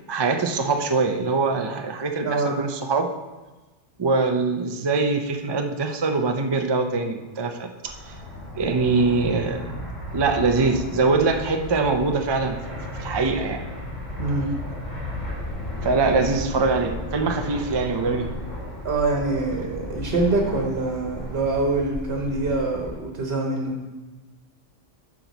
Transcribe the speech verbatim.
حياة الصحاب شوية، اللي هو الح- الحاجات اللي بتحصل بين اه. الصحاب، وازاي في خناقات بتحصل وبعدين بيرجعوا تاني بتاع ف يعني آه، لا لذيذ، زود لك حتة موجودة فعلا في في الحقيقة يعني. مم. فلا لذيذ، اتفرج عليه، فيلم خفيف يعني وجميل. اه يعني يشدك ولا لو أول كام دقيقة وتزهق منه؟